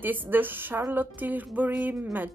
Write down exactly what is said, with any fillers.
It's the Charlotte Tilbury Magic